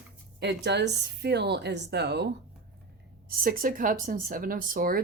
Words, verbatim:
it does feel as though Six of Cups and Seven of Swords